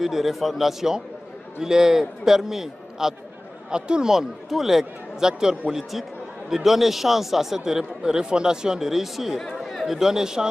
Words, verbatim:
de refondation, il est permis à, à tout le monde, tous les acteurs politiques, de donner chance à cette refondation de réussir, de donner chance